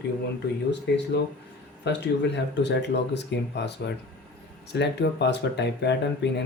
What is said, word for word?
you want to use FaceLock, first you will have to set lock scheme password. Select your password type pattern, pin and